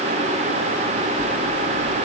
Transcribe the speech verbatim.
(no speech)